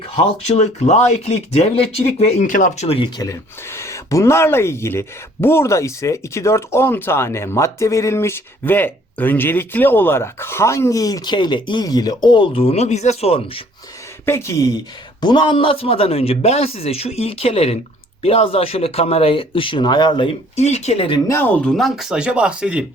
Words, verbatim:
halkçılık, laiklik, devletçilik ve inkılapçılık ilkeleri. Bunlarla ilgili burada ise iki, dört, on tane madde verilmiş ve öncelikli olarak hangi ilkeyle ilgili olduğunu bize sormuş. Peki bunu anlatmadan önce ben size şu ilkelerin, biraz daha şöyle kamerayı ışığını ayarlayayım, İlkelerin ne olduğundan kısaca bahsedeyim.